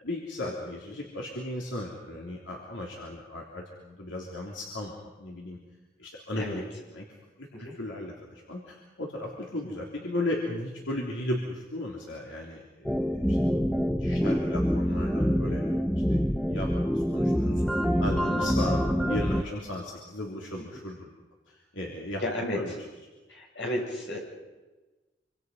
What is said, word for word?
bir iki saat geçirecek başka bir insan arıyordur, hani, a amaç, hani, ar artık burada biraz yalnız kalmamak, ne bileyim, işte, anıları Evet. biriktirmek, farklı Hı hı. kültürlerle tanışmak, o tarafta çok güzel. Peki, böyle, ımm, hiç böyle biriyle buluştun mu mesela? Yani, eee, işte, dijital platformlarla, böyle, işte, "Ya, biz konuştuğumuz saat, yarın akşam saat sekizde buluşalım şurada, burada." Eee, Ya, yaptın mı öyle bir evet. şey hiç? Evet.